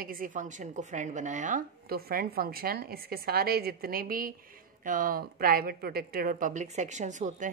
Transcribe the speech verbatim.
किसी फंक्शन को फ्रेंड बनाया तो फ्रेंड फंक्शन इसके सारे जितने भी प्राइवेट, प्रोटेक्टेड और पब्लिक सेक्शंस होते हैं